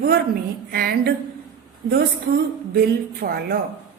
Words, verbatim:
before me and those who will follow.